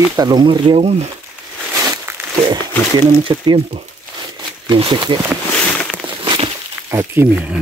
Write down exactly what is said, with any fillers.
ahorita lo muerde a uno, que no tiene mucho tiempo. Pienso que aquí, mira.